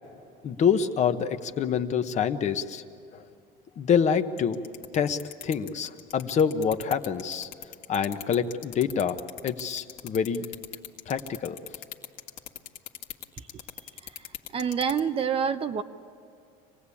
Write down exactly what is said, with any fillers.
Those are the experimental scientists. They like to test things, observe what happens, and collect data. It's very practical. And then there are the